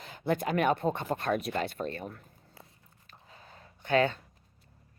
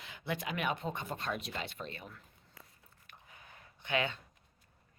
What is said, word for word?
let's, I mean, I'll pull a couple cards, you guys, for you. Okay.